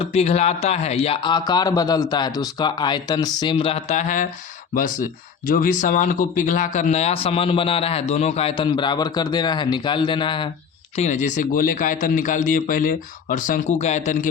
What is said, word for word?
पिघलाता है या आकार बदलता है तो उसका आयतन सेम रहता है। बस जो भी सामान को पिघला कर नया सामान बना रहा है दोनों का आयतन बराबर कर देना है, निकाल देना है, ठीक है ना। जैसे गोले का आयतन निकाल दिए पहले और शंकु के आयतन के